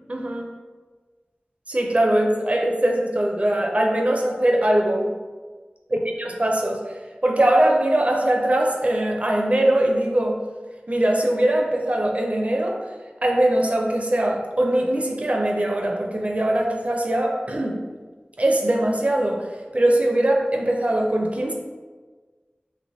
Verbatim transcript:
Ujú. Sí, claro, es es es esto, ah, al menos hacer algo, pequeños pasos. Porque ahora miro hacia atrás, eh, a enero y digo: "Mira, si hubiera empezado en enero, al menos aunque sea o ni ni siquiera media hora", porque media hora quizás ya es demasiado, pero si hubiera empezado con quince